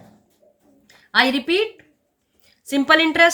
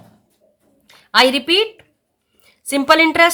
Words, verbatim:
I repeat, simple interest